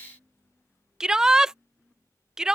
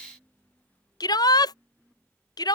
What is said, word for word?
Get off!